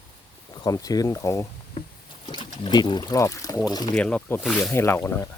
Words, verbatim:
ความชื้นของดินรอบโคนทุเรียนรอบต้นทุเรียนให้เรานะฮะ